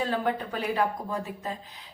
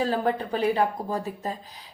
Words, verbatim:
Number triple eight आपको बहुत दिखता है।